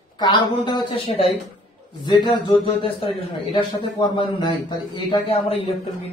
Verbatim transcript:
কার্বনটা হচ্ছে সেটাই যেটা যোজ্য তেজ, এটার সাথে পরমাণু নাই, তাহলে এটাকে আমরা ইলেকট্রন